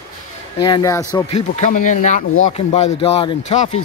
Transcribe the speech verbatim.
And uh, so people coming in and out and walking by the dog. And Toffee